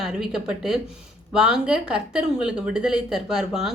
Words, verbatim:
அறிவிக்கப்பட்டு வாங்க கர்த்தர் உங்களுக்கு விடுதலை தருவார், வாங்க